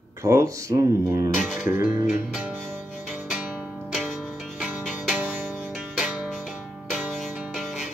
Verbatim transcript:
Call someone who cares.